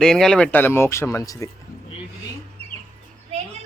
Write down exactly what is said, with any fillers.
రేణిగాయలు పెట్టాలి, మోక్షం మంచిది.